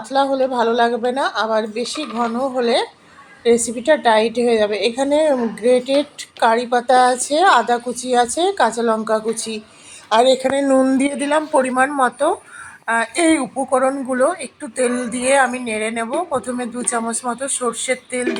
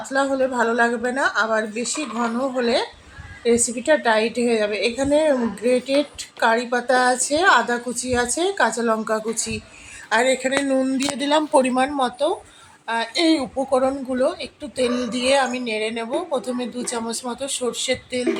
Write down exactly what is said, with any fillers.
পাতলা হলে ভালো লাগবে না, আবার বেশি ঘন হলে রেসিপিটা টাইট হয়ে যাবে। এখানে গ্রেটেড কারি পাতা আছে, আদা কুচি আছে, কাঁচা লঙ্কা কুচি, আর এখানে নুন দিয়ে দিলাম পরিমাণ মতো। এই উপকরণগুলো একটু তেল দিয়ে আমি নেড়ে নেব। প্রথমে দু চামচ মতো সর্ষের তেল